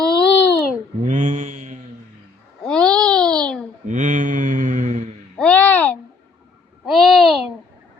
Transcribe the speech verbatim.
Mm.